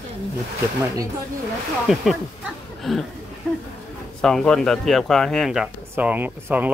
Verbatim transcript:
เก็บมาเองสองคนแต่เทียบค่าแห้งกับสองสอง